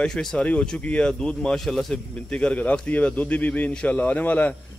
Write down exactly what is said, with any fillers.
बारिश सारी हो चुकी है, दूध माशाल्लाह से बिनती करके रख दिया है, दूध भी, भी इंशाल्लाह आने वाला है।